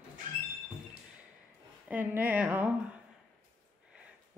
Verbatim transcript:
And now